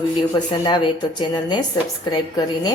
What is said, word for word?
video પસંદ આવે તો ચેનલને સબસ્ક્રાઈબ કરીને